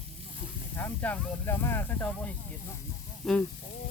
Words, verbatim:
ถามจ้างโดนแล้วมาเขาเจ้าบ่ให้ฉีดเนาะอืม